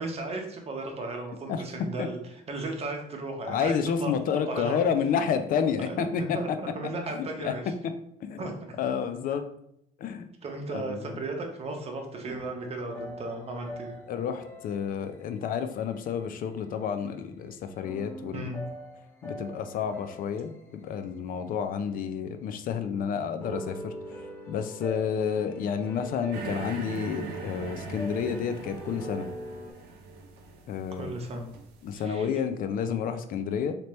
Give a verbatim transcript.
مش عايز تشوف مطار القاهرة من صوت عشان ده ال- اللي انت عايز تروحه، يعني عايز عايز اشوف تطلع مطار مطار القاهرة من القاهرة. الناحية التانية من الناحية التانية ماشي. اه بالظبط. طب انت آه، سفرياتك في مصر رحت فين قبل كده، ولا انت عملت ايه؟ رحت، آه، انت عارف انا بسبب الشغل طبعا السفريات وال... مم. بتبقى صعبة شوية، بيبقى الموضوع عندي مش سهل ان انا اقدر اسافر. بس آه، يعني مثلا كان عندي آه، اسكندرية ديت كانت كل سنة، آه، كل سنة. سنويا كان لازم اروح اسكندرية.